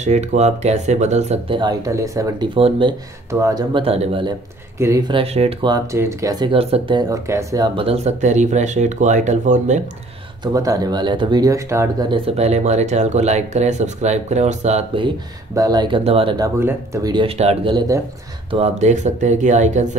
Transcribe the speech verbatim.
Shade को आप कैसे बदल सकते हैं आईटेल ए सेवेंटी फोन में, तो आज हम बताने वाले हैं कि रिफ्रेश रेट को आप चेंज कैसे कर सकते हैं और कैसे आप बदल सकते हैं रिफ्रेश रेट को आईटेल फ़ोन में, तो बताने वाले हैं। तो वीडियो स्टार्ट करने से पहले हमारे चैनल को लाइक करें, सब्सक्राइब करें और साथ में ही बेल आइकन दबाना ना भूलें। तो वीडियो स्टार्ट कर लेते हैं। तो आप देख सकते हैं कि आइकन